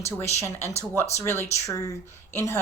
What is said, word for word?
intuition and to what's really true in her